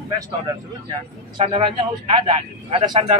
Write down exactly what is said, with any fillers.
investor dan seterusnya, sandarannya harus ada. Ada sandaran